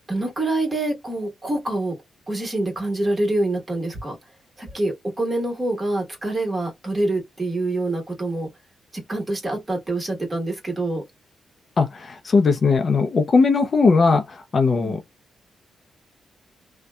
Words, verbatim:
どのくらいでこう効果をご自身で感じられるようになったんですか？さっきお米の方が疲れは取れるっていうようなことも実感としてあったっておっしゃってたんですけど。あ、そうですね。あの、お米の方が、あの